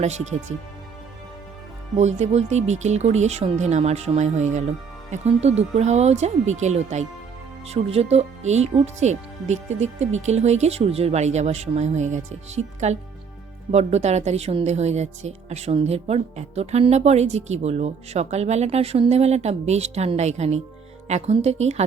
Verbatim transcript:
আমরা শিখেছি। বলতে বলতেই বিকেল গড়িয়ে সন্ধে নামার সময় হয়ে গেল। এখন তো দুপুর হাওয়াও যায়, বিকেলও তাই। সূর্য তো এই উঠছে, দেখতে দেখতে বিকেল হয়ে গিয়ে সূর্যের বাড়ি যাবার সময় হয়ে গেছে। শীতকাল, বড্ড তাড়াতাড়ি সন্ধে হয়ে যাচ্ছে। আর সন্ধ্যের পর এত ঠান্ডা পড়ে যে কি বলবো। সকালবেলাটা আর সন্ধ্যেবেলাটা বেশ ঠান্ডা এখানে। এখন থেকেই